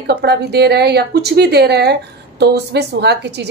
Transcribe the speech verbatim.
कपड़ा भी दे रहे हैं या कुछ भी दे रहे हैं तो उसमें सुहाग की चीजें